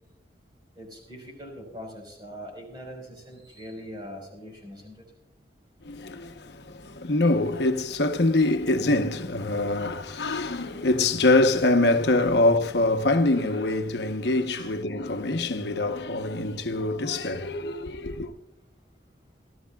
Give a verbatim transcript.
It's difficult to process. Uh, ignorance isn't really a solution, isn't it? No, it certainly isn't. Uh, it's just a matter of uh, finding a way to engage with the information without falling into despair.